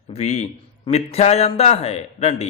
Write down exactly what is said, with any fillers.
ਵੀ ਮਿੱਥਿਆ ਜਾਂਦਾ ਹੈ। ਡੰਡੀ